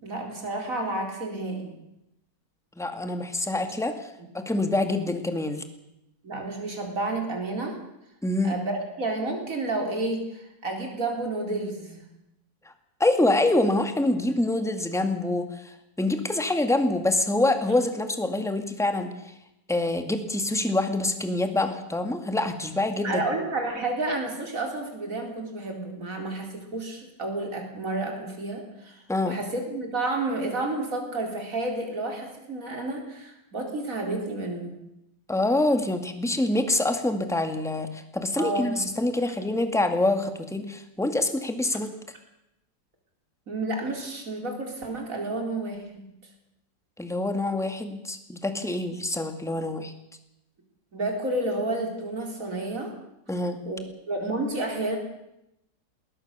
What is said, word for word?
لا بصراحة على عكس نهائي. لا انا بحسها اكله، اكله مشبعه جدا كمان. لا مش بيشبعني بأمانة. آه، مهم. بس يعني ممكن لو ايه اجيب جنبه نودلز. ايوه ايوه، ما هو احنا بنجيب نودلز جنبه، بنجيب كذا حاجه جنبه، بس هو هو ذات نفسه والله لو انت فعلا آه، جبتي السوشي لوحده بس كميات بقى محترمه، لا هتشبعي انا جدا. اقول لك على حاجة، انا السوشي اصلا في البداية ما كنتش بحبه، ما ما حسيتهوش اول أك... مرة اكل فيها. اه. وحسيت ان طعم طعم مسكر في حادق، اللي هو حسيت ان انا بطني تعبتني منه. اه انت ما بتحبيش الميكس اصلا بتاع ال طب استني كده، بس اه. استني كده، خلينا نرجع لورا خطوتين. هو انت اصلا بتحبي السمك؟ م- لا مش مش باكل السمك اللي هو نوع واحد. اللي هو نوع واحد؟ بتاكلي ايه في السمك اللي هو نوع واحد؟ باكل اللي هو التونة الصينية، اها. ومامتي احيانا